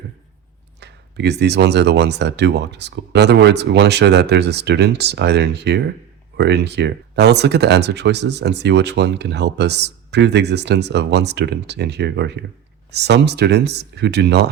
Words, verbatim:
because these ones are the ones that do walk to school. In other words, we want to show that there's a student either in here or in here. Now let's look at the answer choices and see which one can help us prove the existence of one student in here or here. Some students who do not